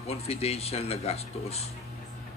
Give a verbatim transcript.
confidential na gastos.